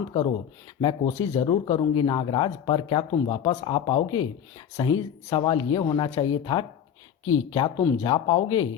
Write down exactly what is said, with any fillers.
करो। मैं कोशिश ज़रूर करूंगी नागराज, पर क्या तुम वापस आ पाओगे? सही सवाल ये होना चाहिए था कि क्या तुम जा पाओगे।